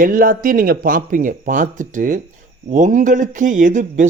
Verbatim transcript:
எல்லாத்தையும் நீங்கள் பார்ப்பீங்க. பார்த்துட்டு உங்களுக்கு எது பெஸ்ட்